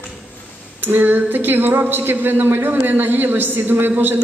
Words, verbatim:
Такі горобчики намальовані на гілочці. Думаю, боже,